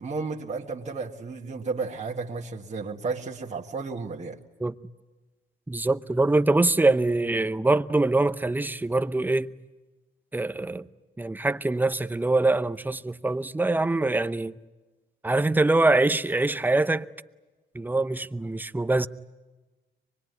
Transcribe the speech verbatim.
المهم تبقى انت متابع الفلوس دي ومتابع حياتك ماشيه ازاي، ما ينفعش تصرف على الفاضي ومليان. بالظبط. برضه انت بص يعني، برضه من اللي هو ما تخليش برضه ايه، آه، يعني محكم نفسك اللي هو لا انا مش هصرف خالص، لا يا عم يعني. عارف انت اللي هو عيش عيش حياتك، اللي هو مش مش مبذر.